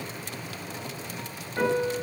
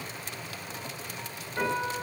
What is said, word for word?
(no speech)